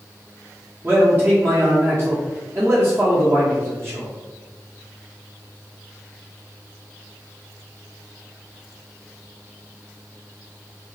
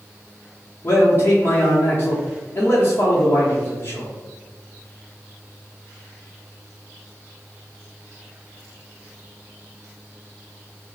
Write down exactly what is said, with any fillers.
Well, take my arm, Axel, and let us follow the windings of the shore.